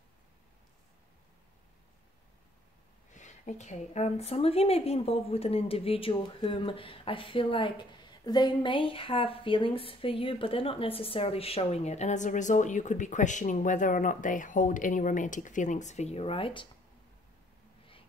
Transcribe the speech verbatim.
Okay, um, some of you may be involved with an individual whom I feel like they may have feelings for you, but they're not necessarily showing it. And as a result, you could be questioning whether or not they hold any romantic feelings for you, right?